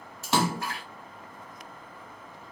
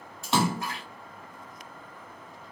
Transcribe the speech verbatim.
(no speech)